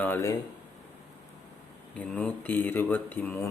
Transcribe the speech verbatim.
நாலு நூற்றி இருபத்தி மூணு